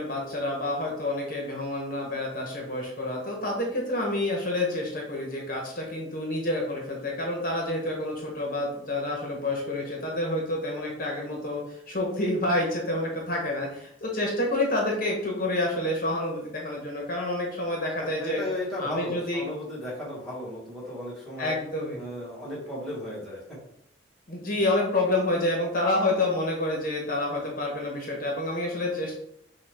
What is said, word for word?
বাচ্চারা বা হয়তো অনেকে মেহমানরা বেড়াতে আসে বয়স্করা। তো তাদের ক্ষেত্রে আমি আসলে চেষ্টা করি যে কাজটা কিন্তু নিজেরা করে ফেলতে। কারণ তারা যেহেতু এখনো ছোট বা যারা আসলে বয়স্ক রয়েছে তাদের হয়তো তেমন একটা আগের মতো শক্তি বা ইচ্ছে তেমন একটা থাকে না। তো চেষ্টা করি তাদেরকে একটু করে আসলে সহানুভূতি দেখানোর জন্য। কারণ অনেক সময় দেখা যায় যে এটা, এটা আমি ভালো। যদি সহানুভূতি দেখানো ভালো। নতুবা তো অনেক সময় একদমই। অ্যা অনেক প্রবলেম হয়ে যায়। জি, অনেক প্রবলেম হয়ে যায় এবং তারা হয়তো মনে করে যে তারা হয়তো পারবে না বিষয়টা এবং আমি আসলে চেস